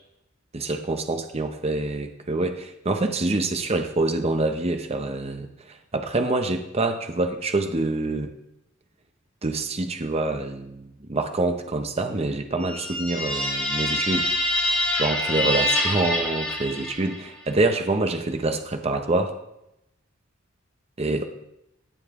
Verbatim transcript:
des circonstances qui ont fait que, ouais. Mais en fait, c'est ju- c'est sûr, il faut oser dans la vie et faire. euh, Après, moi, j'ai pas, tu vois, quelque chose de, de si, tu vois, euh, marquante comme ça, mais j'ai pas mal de souvenirs euh, de mes études. Tu vois, entre les relations, entre les études. Et d'ailleurs, tu vois, moi, j'ai fait des classes préparatoires. Et